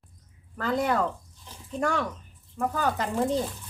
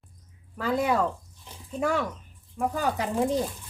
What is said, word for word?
มาแล้วพี่น้องมาพ่อกันมื้อนี้